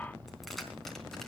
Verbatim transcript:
(no speech)